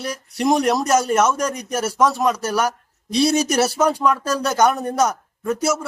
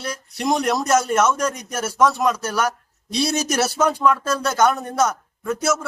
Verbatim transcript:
ಸಿಮುಲ್ M D ಆಗ್ಲಿ ಯಾವುದೇ ರೀತಿಯ ರೆಸ್ಪಾನ್ಸ್ ಮಾಡ್ತಾ ಇಲ್ಲ. ಈ ರೀತಿ ರೆಸ್ಪಾನ್ಸ್ ಮಾಡ್ತಾ ಇಲ್ಲದ ಕಾರಣದಿಂದ ಪ್ರತಿಯೊಬ್ಬರು